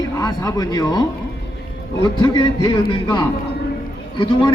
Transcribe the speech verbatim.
아삽은요 어떻게 되었는가, 그동안